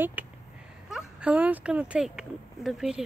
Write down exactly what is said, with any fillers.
How long is it gonna take the video?